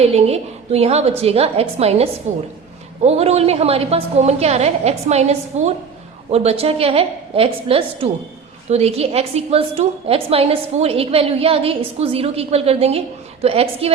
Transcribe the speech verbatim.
ले लेंगे तो यहाँ बचेगा x माइनस फोर। ओवरऑल में हमारे पास कॉमन क्या आ रहा है, x माइनस फोर, और बचा क्या है, x प्लस टू। तो देखिए x equals to x minus four, एक वैल्यू ये आ गई, इसको जीरो की इक्वल कर देंगे तो x की